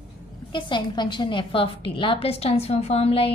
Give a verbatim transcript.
Okay, sin function f of t. Laplace transform formula